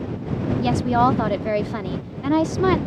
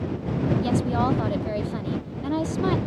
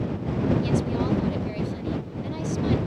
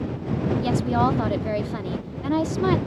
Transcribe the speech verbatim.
Yes, we all thought it very funny, and I smiled.